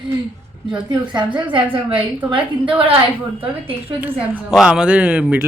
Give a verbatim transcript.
যতই হোক Samsung Samsung ভাই, তোমরা কিনতে পারো আইফোন, তবে টেকসই তো স্যামসাং। ও আমাদের মিডল